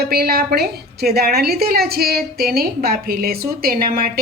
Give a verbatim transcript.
પહેલાં આપણે જે દાણા લીધેલા છે તેને બાફી લેશું. તેના માટે